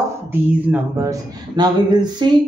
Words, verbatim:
of these numbers. Now we will see